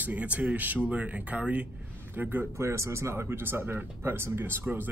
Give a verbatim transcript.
And Terry Schuler and Kyrie, they're good players, so it's not like we're just out there practicing against scrubs.